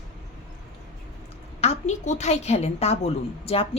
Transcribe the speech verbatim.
আপনি কোথায় খেলেন তা বলুন, যে আপনি